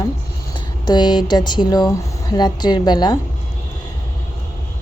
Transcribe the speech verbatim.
তো এটা ছিল রাত্রের বেলা।